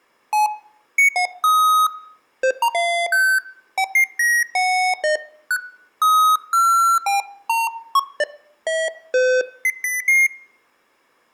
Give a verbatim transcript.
(no speech)